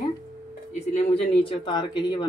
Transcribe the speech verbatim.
इसलिए मुझे नीचे उतार के ही